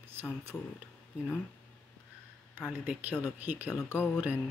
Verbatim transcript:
some food, you know. Probably they kill a, he kill a goat and